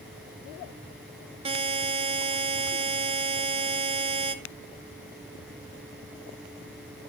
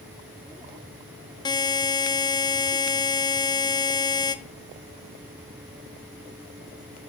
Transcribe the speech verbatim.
(no speech)